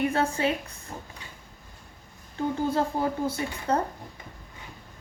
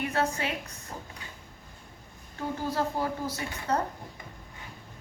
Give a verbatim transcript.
threes are six, two twos are four, two six the